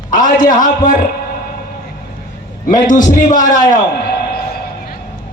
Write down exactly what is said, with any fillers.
आज यहाँ पर मैं दूसरी बार आया हूं